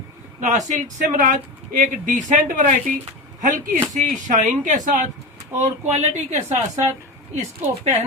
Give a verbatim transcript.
ना सिल्क से मुराद एक डिसेंट वैरायटी, हल्की सी शाइन के साथ और क्वालिटी के साथ साथ इसको पहन